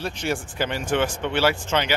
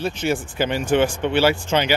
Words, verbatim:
literally as it's come into us, but we like to try and get